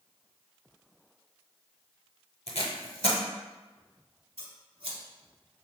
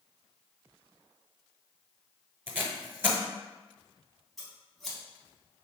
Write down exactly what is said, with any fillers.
(no speech)